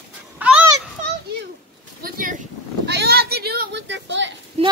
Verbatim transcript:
Oh, I told you. With your, are you allowed to do it with your foot? No.